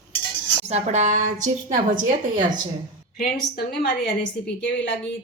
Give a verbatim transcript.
આપણા ચિપ્સના ભજીયા તૈયાર છે. ફ્રેન્ડ્સ, તમને મારી આ રેસીપી કેવી લાગી